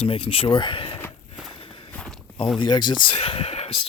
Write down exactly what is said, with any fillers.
Making sure all the exits are still